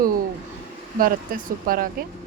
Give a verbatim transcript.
ಬರುತ್ತೆ ಸೂಪರಾಗಿ.